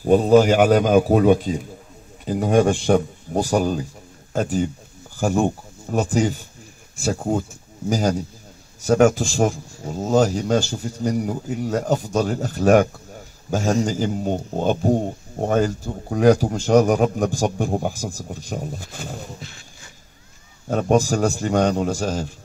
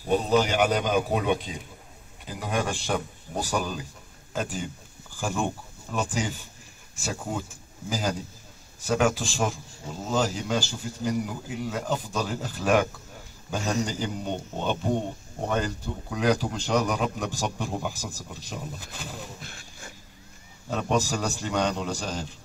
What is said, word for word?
والله على ما أقول وكيل إنه هذا الشاب مصلي أديب خلوق لطيف سكوت مهني. سبعة أشهر والله ما شفت منه إلا أفضل الأخلاق. بهني أمه وأبوه وعائلته وكلياتهم إن شاء الله ربنا بصبرهم أحسن صبر إن شاء الله. أنا بوصل لسليمان ولزاهر